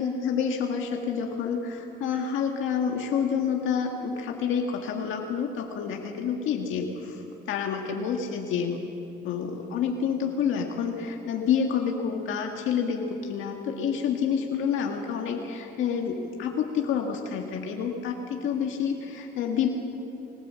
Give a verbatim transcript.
এভাবেই সবার সাথে যখন আ হালকা সৌজন্যতা খাতিরেই কথাগুলা হলো, তখন দেখা গেল কি যে তারা আমাকে বলছে যে, উম "অনেকদিন তো হলো এখন আ বিয়ে কবে করবা? ছেলে দেখব কিনা?" তো এইসব জিনিসগুলো না আমাকে অনেক এ আপত্তিকর অবস্থায় ফেলে এবং তার থেকেও বেশি অ্যা বি